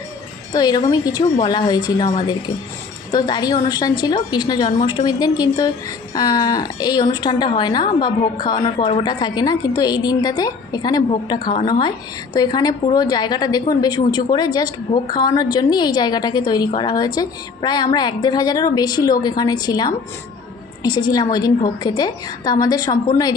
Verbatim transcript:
তো এরকমই কিছু বলা হয়েছিল আমাদেরকে। তো তারই অনুষ্ঠান ছিল কৃষ্ণ জন্মাষ্টমীর দিন, কিন্তু এই অনুষ্ঠানটা হয় না বা ভোগ খাওয়ানোর পর্বটা থাকে না, কিন্তু এই দিনটাতে এখানে ভোগটা খাওয়ানো হয়। তো এখানে পুরো জায়গাটা দেখুন বেশ উঁচু করে, জাস্ট ভোগ খাওয়ানোর জন্যই এই জায়গাটাকে তৈরি করা হয়েছে। প্রায় আমরা এক দেড় হাজারেরও বেশি লোক এখানে ছিলাম, এসেছিলাম ওই দিন ভোগ খেতে। তো আমাদের সম্পূর্ণ